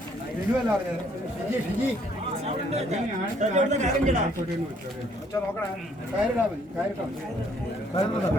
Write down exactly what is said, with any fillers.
നോക്കണേ കയറിടാ മതി കയറിട്ടാ